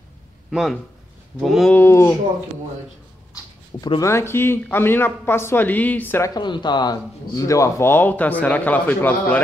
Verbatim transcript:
Mano, vamos... Um choque, moleque. O problema é que a menina passou ali, será que ela não tá... Não, não deu a volta? Foi será que ela foi pela floresta?